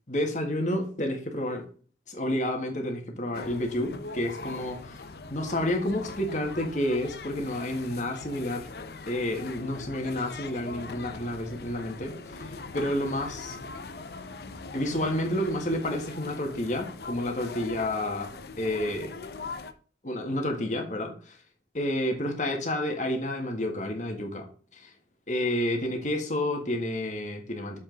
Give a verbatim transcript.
Desayuno, tenés que probar, obligadamente tenés que probar el vellú, que es como, no sabría cómo explicarte qué es, porque no hay nada similar, eh, no se me viene nada similar ninguna una vez en la mente, pero lo más, visualmente lo que más se le parece es una tortilla, como la tortilla, eh, una, una tortilla, ¿verdad? Eh, pero está hecha de harina de mandioca, harina de yuca. Eh, tiene queso, tiene, tiene mantequilla